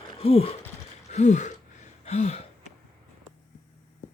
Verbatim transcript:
Whew. Whew. Oh.